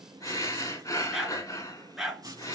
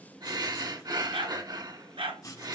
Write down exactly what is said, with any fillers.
(no speech)